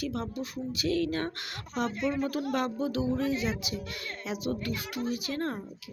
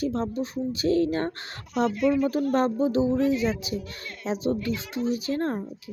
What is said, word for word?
সত্যি ভাব্য শুনছেই না, ভাব্যর মতন ভাব্য দৌড়েই যাচ্ছে, এত দুষ্টু হয়েছে না।